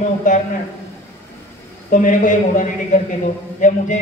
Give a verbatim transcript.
उतारना तो मेरे को ये मोड़ा रेडी करके दो या मुझे